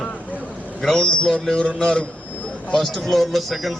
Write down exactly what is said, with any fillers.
ground floor లో ఎవరున్నారు, first floor లో, సెకండ్